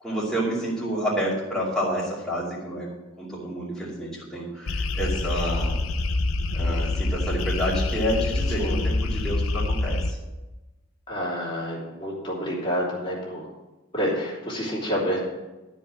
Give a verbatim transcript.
Com você eu me sinto aberto pra falar essa frase, que não é com todo mundo, infelizmente, que eu tenho essa, hã, sinto essa liberdade, que é de dizer que no tempo de Deus tudo acontece. Ai, muito obrigado, né, por por, eh, por se sentir aberto